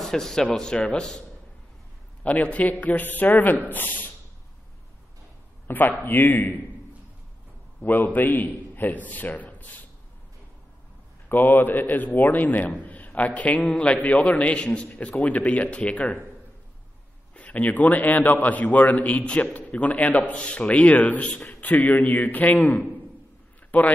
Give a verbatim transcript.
his civil service, and he'll take your servants. In fact, you will be his servants. God is warning them. A king like the other nations is going to be a taker. And you're going to end up as you were in Egypt. You're going to end up slaves to your new king.